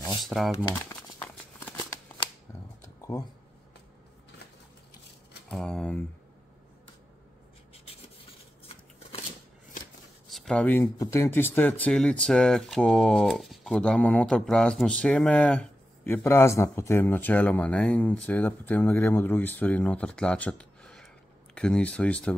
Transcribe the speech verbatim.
Ostravimo. Evo tako. Um, spravi, in potem tiste celice, ko, ko damo noter prazno seme, je prazna potem načeloma, ne? In seveda potem ne gremo drugi stvari noter tlačati, ker niso iste